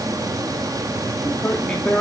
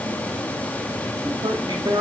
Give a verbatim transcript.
Be